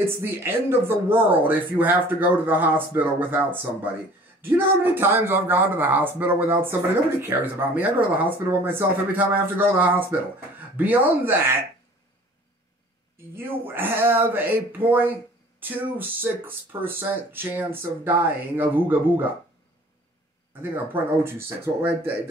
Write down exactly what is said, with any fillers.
It's the end of the world if you have to go to the hospital without somebody. Do you know how many times I've gone to the hospital without somebody? Nobody cares about me. I go to the hospital with myself every time I have to go to the hospital. Beyond that, you have a zero point two six percent chance of dying of ooga booga. I think I'm zero point zero two six. What would I